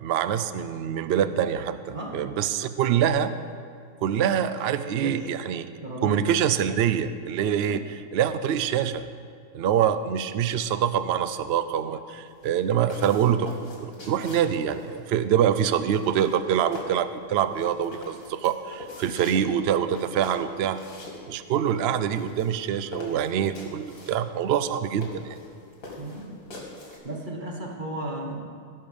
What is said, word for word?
مع ناس من من بلاد تانية حتى، آه، بس كلّها، كلّها عارف إيه، يعني communication سلبية، اللي هي إيه، اللي هي عن طريق الشاشة، إن هو مش مش الصداقة بمعنى الصداقة وما آآ إنّما فأنا باقول له: "طَب روح النادي يعني ف ده بقى فيه صديق وتقدر تلعب وبتلعب بتلعب رياضة وليك أصدقاء في الفريق وت وتتفاعل وبتاع، مش كُلّه القعدة دي قدّام الشاشة وعينيك والبتاع." موضوع صعب جدًا يعني. بس للأسف هو